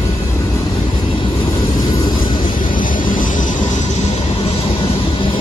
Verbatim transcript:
(no speech)